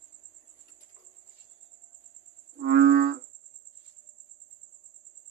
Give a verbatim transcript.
(no speech)